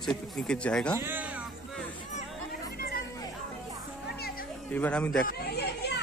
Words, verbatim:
সে পিকনিকের জায়গা। এবার আমি দেখ